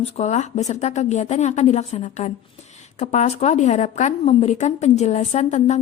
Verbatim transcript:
sekolah beserta kegiatan yang akan dilaksanakan. Kepala sekolah diharapkan memberikan penjelasan tentang